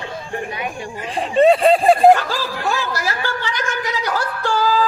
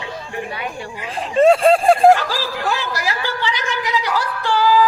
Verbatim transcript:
नाही हे हो.